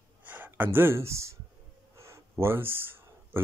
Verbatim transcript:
And this was